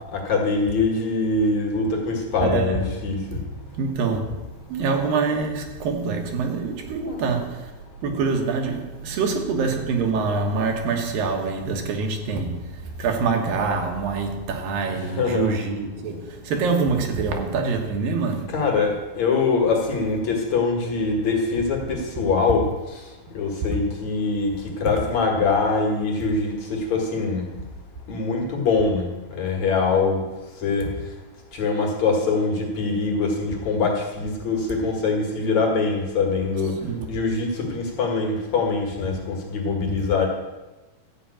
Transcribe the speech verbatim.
Academia de luta com espada, é, né? Difícil. Então, é algo mais complexo, mas eu ia te perguntar, por curiosidade, se você pudesse aprender uma, uma arte marcial aí, das que a gente tem, Krav Maga, Muay Thai, Jiu-Jitsu, você tem alguma que você teria vontade de aprender, mano? Cara, eu, assim, em questão de defesa pessoal, eu sei que, que Krav Maga e Jiu-Jitsu é, tipo assim, muito bom, é real. Você tiver uma situação de perigo, assim, de combate físico, você consegue se virar bem, sabendo. Jiu-Jitsu principalmente, principalmente, né? Você conseguir mobilizar